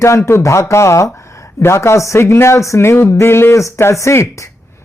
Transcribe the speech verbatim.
Return to Dhaka. Dhaka signals New Delhi's tacit